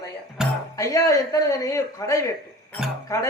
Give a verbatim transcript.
అయ్యా ఎంత కానీ కడాయి పెట్టు కడాయి